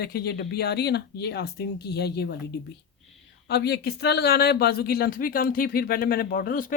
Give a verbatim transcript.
देखिए ये डिब्बी आ रही है ना, ये आस्तीन की है ये वाली डिब्बी। अब ये किस तरह लगाना है, बाजू की लेंथ भी कम थी, फिर पहले मैंने बॉर्डर उस पर